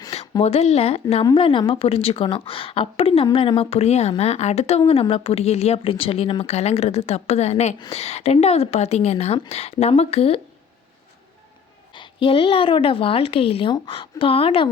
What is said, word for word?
முதல்ல நம்மளை நம்ம புரிஞ்சுக்கணும். அப்படி நம்மளை நம்ம புரியாமல் அடுத்தவங்க நம்மளை புரியலையே அப்படின்னு சொல்லி நம்ம கலங்குறது தப்பு தானே. ரெண்டாவது பார்த்திங்கன்னா, நமக்கு எல்லாரோட வாழ்க்கையிலையும் பாடம்